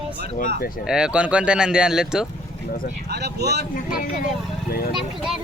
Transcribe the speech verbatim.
कोणकोणत्या नंदी आणल्यात तू?